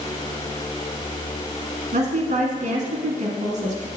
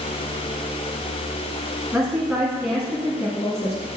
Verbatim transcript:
Let's be Bride's Dance with the Dimples is